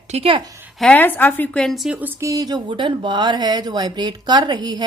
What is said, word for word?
ठीक है। Has a frequency, उसकी जो वुडन बार है जो वाइब्रेट कर रही है